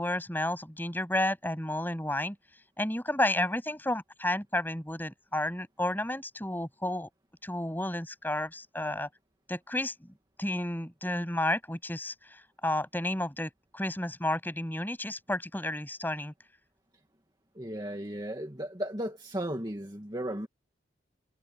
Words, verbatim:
were smells of gingerbread and mulled wine, and you can buy everything from hand carved wooden orn- ornaments to whole to woolen scarves. Uh, the Christine del Mark, which is uh, the name of the Christmas market in Munich, is particularly stunning. Yeah, yeah. That, that, that sound is very